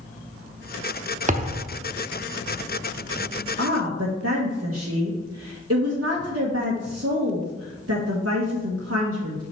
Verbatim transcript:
Ah, but then, says she, it was not to their bad souls that the vices and crimes were